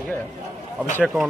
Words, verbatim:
ಅಭಿಷೇಕವನ್ನು